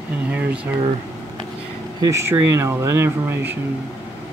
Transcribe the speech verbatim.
And here's her history and all that information.